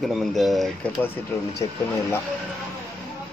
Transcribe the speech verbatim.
நம்ம இந்த கெப்பாசிட்டர் ஒன்று செக் பண்ணிடலாம்.